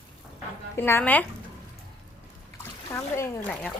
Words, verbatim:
กินน้ำไหมน้ำตัวเองอยู่ไหนอ่ะ